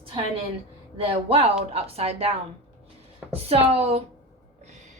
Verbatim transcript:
turning their world upside down. So